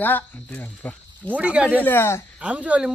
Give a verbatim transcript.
முடி காட்டு அமிச்சு